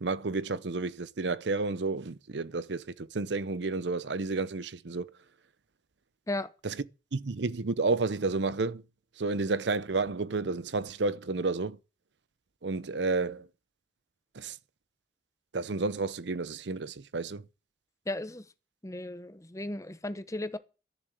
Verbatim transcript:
Makrowirtschaft und so, wie ich das denen erkläre und so, und dass wir jetzt Richtung Zinssenkung gehen und sowas, all diese ganzen Geschichten so. Ja. Das geht richtig, richtig gut auf, was ich da so mache. So in dieser kleinen privaten Gruppe, da sind zwanzig Leute drin oder so. Und äh, das, das umsonst rauszugeben, das ist hirnrissig, weißt du? Ja, ist es. Nee, deswegen, ich fand die Telegram